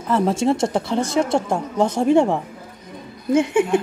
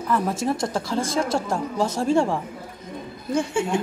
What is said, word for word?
あ、間違っちゃった。からしやっちゃった。わさびだわ。ね。